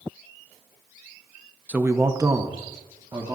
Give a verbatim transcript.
So we walked on.